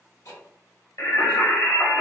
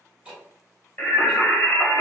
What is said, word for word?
(no speech)